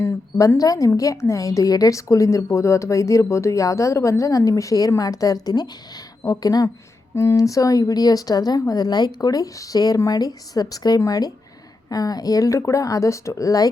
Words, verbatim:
ಬಂದರೆ ನಿಮಗೆ ಇದು ಏಡೆಡ್ ಸ್ಕೂಲಿಂದ ಇರ್ಬೋದು ಅಥವಾ ಇದಿರ್ಬೋದು, ಯಾವುದಾದ್ರೂ ಬಂದರೆ ನಾನು ನಿಮಗೆ ಶೇರ್ ಮಾಡ್ತಾ ಇರ್ತೀನಿ. ಓಕೆನಾ? ಸೊ ಈ ವಿಡಿಯೋ ಇಷ್ಟ ಆದರೆ ಒಂದು ಲೈಕ್ ಕೊಡಿ, ಶೇರ್ ಮಾಡಿ, ಸಬ್ಸ್ಕ್ರೈಬ್ ಮಾಡಿ. ಎಲ್ಲರೂ ಕೂಡ ಆದಷ್ಟು ಲೈಕ್